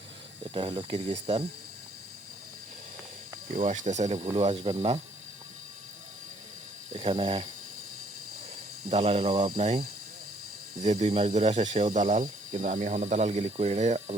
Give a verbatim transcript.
এটা হলো কিরগিজস্তান। কেউ আসতে চাইলে ভুলেও আসবেন না, এখানে দালালের অভাব নাই। যে দুই মাস ধরে আসে সেও দালাল, কিন্তু আমি এখনো দালাল গিলি করি নাই।